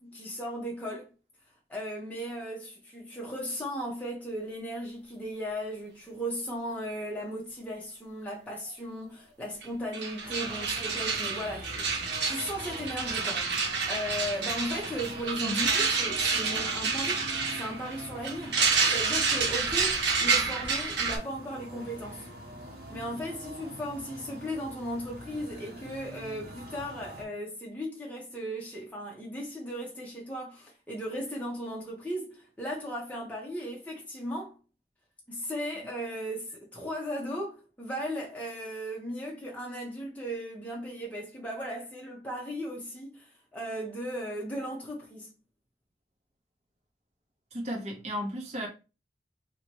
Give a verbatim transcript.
qui sort d'école. Euh, mais euh, tu, tu- tu ressens en fait euh, l'énergie qui dégage, tu ressens euh, la motivation, la passion, la spontanéité. Donc peut-être, euh, voilà, tu, tu sens cette énergie, quoi. Euh, bah, en fait, euh, pour les individus, c'est c'est même un pari. C'est un pari sur l'avenir. C'est-à-dire que, ok, le formé, il n'a pas encore les compétences. Mais en fait, si tu le formes, s'il se plaît dans ton entreprise et que euh, plus tard, euh, c'est lui qui reste chez, enfin, il décide de rester chez toi et de rester dans ton entreprise, là, tu auras fait un pari et effectivement, c'est euh, c'est- trois ados valent euh, mieux qu'un adulte euh, bien payé parce que bah voilà, c'est le pari aussi euh, de, euh, de l'entreprise. Tout à fait. Et en plus, euh,